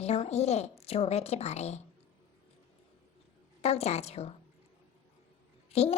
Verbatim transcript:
လွန်အေးတဲ့ဂျိုပဲဖြစ်ပါတယ်တောက်ကြဂျိုဗီန